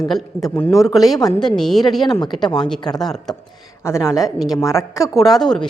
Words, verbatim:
இந்த முன்னோர்களே வந்து நேரடியாக நம்மக்கிட்ட வாங்கிக்கிறதா அர்த்தம். அதனால் நீங்கள் மறக்கக்கூடாத ஒரு